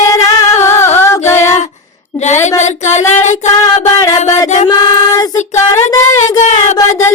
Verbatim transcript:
मेरा हो गया। ड्राइवर का लड़का बड़ा बदमाश कर देगा बदल